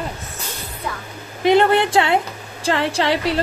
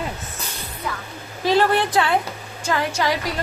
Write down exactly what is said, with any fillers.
P low भैया चाय चाय चाय पी लो।